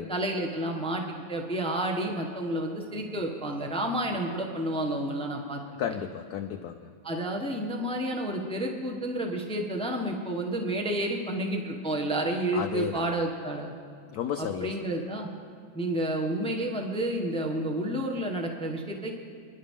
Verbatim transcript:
தலைகளுக்கெல்லாம் மாட்டிக்கிட்டு அப்படியே ஆடி மத்தவங்கள வந்து சிரிக்க வைப்பாங்க. ராமாயணம் கூட பண்ணுவாங்க அவங்கலாம் நான் பார்த்துருக்கேன். கண்டிப்பா, கண்டிப்பாங்க. அதாவது இந்த மாரியான ஒரு தெருக்கூத்துங்கிற விஷயத்த தான் நம்ம இப்போ வந்து மேடை ஏறி பண்ணிக்கிட்டு இருக்கோம். எல்லாரையும் இழுத்து பாட அதேதான். வச்சு ஆட ரொம்ப சரியா சொன்னீங்க. அப்படிங்கிறது தான் நீங்க உண்மையிலேயே வந்து இந்த உங்க உள்ளூர்ல நடக்கிற விஷயத்தை